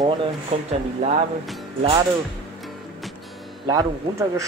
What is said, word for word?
Vorne kommt dann die Lade, Lade, Ladung runtergeschickt.